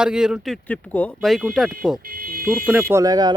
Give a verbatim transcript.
Gear ఉంటే ఇటు తిప్పుకో, bike ఉంటే అటు పో, తూర్పునే పోలేగా.